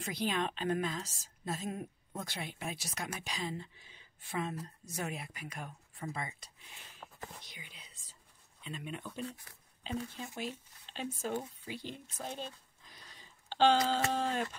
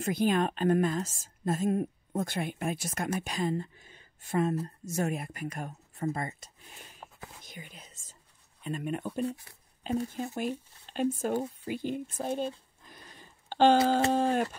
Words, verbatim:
freaking out. I'm a mess. Nothing looks right, but I just got my pen from Zodiac Pen Co. from Bart. Here it is. And I'm going to open it. And I can't wait. I'm so freaking excited. Uh, I